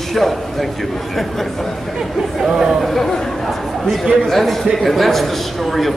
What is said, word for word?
Show. Thank you. uh, he gave us and, any ticket and that's the story of